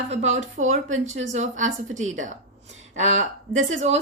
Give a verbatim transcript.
About four pinches of asafoetida. Uh, this is also